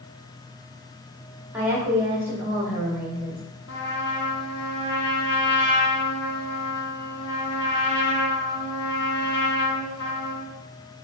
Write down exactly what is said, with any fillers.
I acquiesced in all her arrangements.